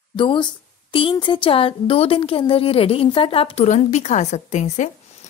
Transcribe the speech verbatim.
दो तीन से चार दो दिन के अंदर ये रेडी। इनफैक्ट आप तुरंत भी खा सकते हैं इसे।